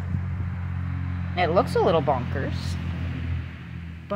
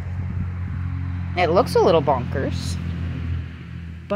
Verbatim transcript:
It looks a little bonkers.